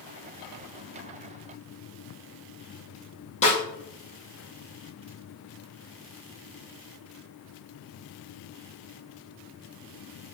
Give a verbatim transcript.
(no speech)